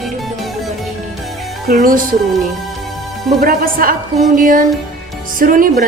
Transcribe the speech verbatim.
hidup dengan beban ini, keluh Seruni. Beberapa saat kemudian, Seruni berhenti